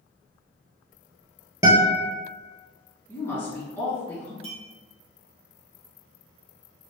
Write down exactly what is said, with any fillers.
You must be awfully hungry.